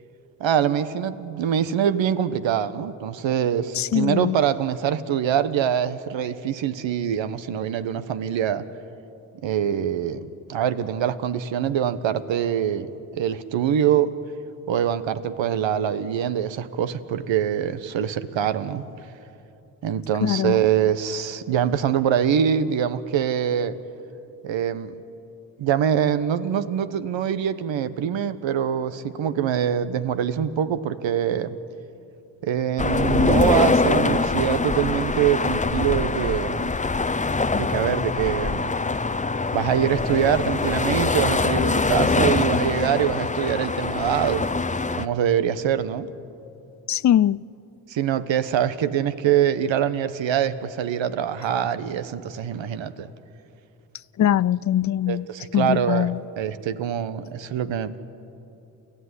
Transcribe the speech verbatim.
Ah, la medicina, la medicina es bien complicada, ¿no? Entonces, primero Sí, para comenzar a estudiar ya es re difícil si, digamos, si no vienes de una familia, eh, a ver, que tenga las condiciones de bancarte el estudio o de bancarte pues la, la vivienda y esas cosas porque suele ser caro, ¿no? claro. Entonces, ya empezando por ahí, digamos que em, ya me, no, no, no, te- no diría que me deprime, pero sí como que me desmoraliza un poco porque eh, no vas a la universidad totalmente convencido de que, de que, a ver, de que vas a ir a estudiar tranquilamente, vas a salir de tu casa y vas a llegar y vas a estudiar el tema dado, como se debería hacer, ¿no? Sí, Sino que sabes que tienes que ir a la universidad y después salir a trabajar y eso, entonces imagínate. claro, te entiendo. Es Entonces, claro, complicado. eh, estoy como, eso es lo que